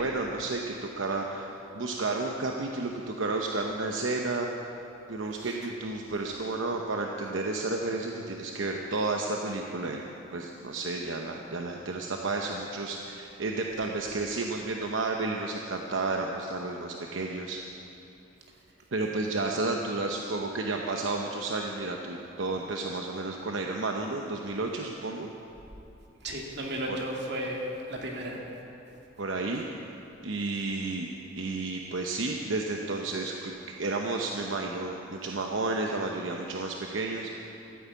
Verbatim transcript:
Bueno, no sé, que tocará buscar un capítulo, que tocará buscar una escena que uno busque en YouTube, pero es como no, para entender esta referencia tú tienes que ver toda esta película y pues no sé, ya la, ya la gente no está para eso, muchos eh, de, tal vez crecimos viendo Marvel y nos encantaba, éramos los más pequeños, pero pues ya a estas alturas supongo que ya han pasado muchos años, mira tú, todo empezó más o menos con Iron Man uno, dos mil ocho supongo. Sí, dos mil ocho bueno, fue la primera. Por ahí, y, y pues sí, desde entonces éramos, me imagino, mucho más jóvenes, la mayoría mucho más pequeños,